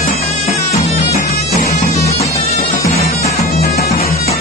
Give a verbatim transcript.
(no speech)